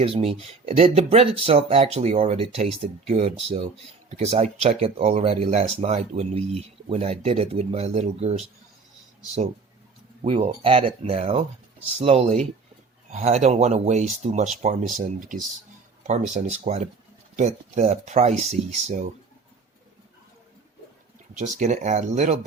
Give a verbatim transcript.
gives me the, the bread itself actually already tasted good, so because I checked it already last night when we when I did it with my little girls. So we will add it now slowly. I don't want to waste too much Parmesan because Parmesan is quite a bit uh, pricey, so I'm just gonna add a little bit.